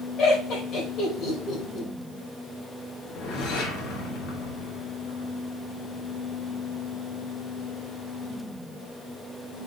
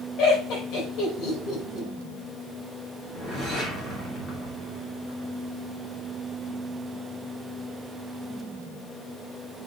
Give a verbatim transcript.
(no speech)